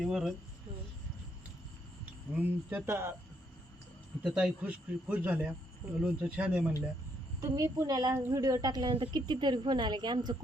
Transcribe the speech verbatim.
त्या ताई खुश खुश झाल्या, लोणचं छान आहे म्हणल्या. तुम्ही पुण्याला व्हिडिओ टाकल्यानंतर कितीतरी फोन आले की आमचं